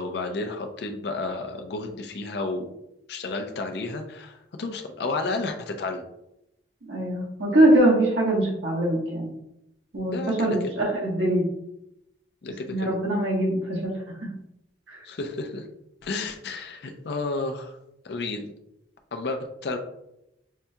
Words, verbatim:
وبعدين حطيت بقى جهد فيها واشتغلت عليها، هتوصل او على الاقل هتتعلم. ايوه، ما كده كده مفيش حاجه مش هتعلمك يعني، ده كده والفشل مش كده. اخر الدنيا. ده كده يا كده. ربنا ما يجيب فشل. اه. امين. عامة